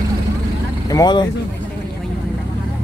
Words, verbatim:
Ni modo.